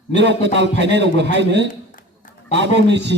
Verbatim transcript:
Nero kotal final of the high mill, Tabo